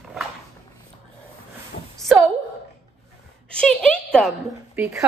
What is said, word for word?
So she ate them because